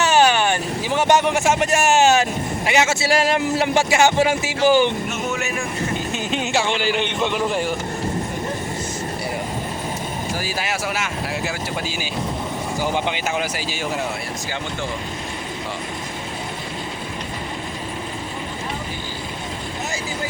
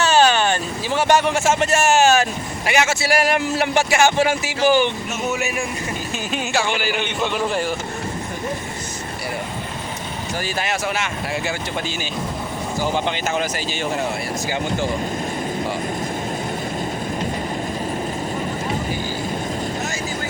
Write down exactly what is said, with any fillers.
Yung mga bagong kasama dyan. Nagakot sila ng lambat kahapon ng tibog. Kakulay ng kakulay ng ipagulo kayo. So di tayo sa una. Nagagarot yung pa din eh. So papakita ko lang sa inyo yung ano. Yan si Gamon to. Oh.